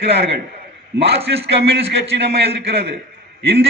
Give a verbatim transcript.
Marxist communist கட்சி நம்ம எதிர்க்கிறது. இந்திய